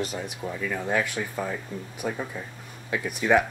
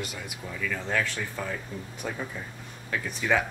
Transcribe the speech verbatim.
Suicide Squad, you know, they actually fight, and it's like, okay, I could see that